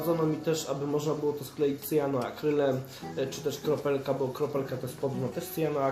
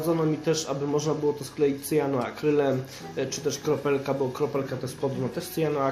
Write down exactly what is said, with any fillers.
Sprawdzono mi też, aby można było to skleić cyjanoakrylem, czy też kropelka, bo kropelka to jest podobno też cyjanoakryl.